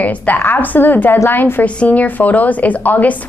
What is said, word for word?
The absolute deadline for senior photos is August